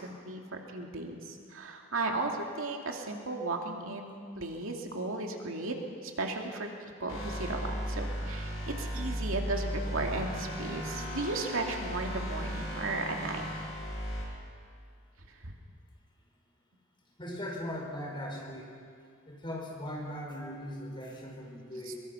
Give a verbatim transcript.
instantly for a few days. I also think a simple walking in place goal is great, especially for people who sit a lot. So it's easy and doesn't require any space. Do you stretch more in the morning or at night? I stretch more at night actually. It helps wind down and release the tension from the day.